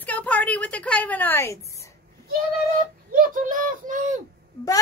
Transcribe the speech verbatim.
Let's go party with the Cravenites. Give it up. What's your last name? But